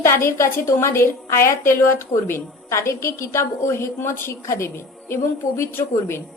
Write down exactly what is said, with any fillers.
তাদের কাছে তোমাদের আয়াত তেলাওয়াত করবেন, তাদেরকে কিতাব ও হিকমত শিক্ষা দেবেন এবং পবিত্র করবেন।